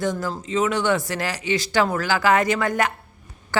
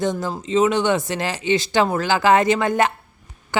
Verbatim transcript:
ഇതൊന്നും യൂണിവേഴ്സിന് ഇഷ്ടമുള്ള കാര്യമല്ല.